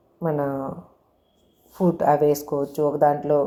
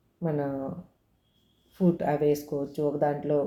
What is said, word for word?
మన ఫుడ్ అవి వేసుకోవచ్చు. ఒక దాంట్లో